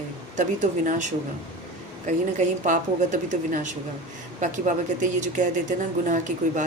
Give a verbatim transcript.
तभी तो विनाश होगा, कहीं ना कहीं पाप होगा तभी तो विनाश होगा। बाकी बाबा कहते हैं ये जो कह देते ना गुनाह की कोई बात